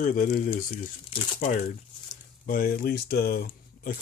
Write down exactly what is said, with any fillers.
that it is expired by at least uh, a